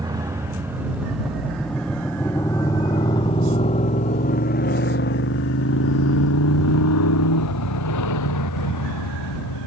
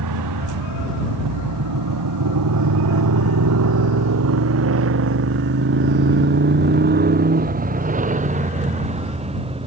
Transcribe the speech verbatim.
(no speech)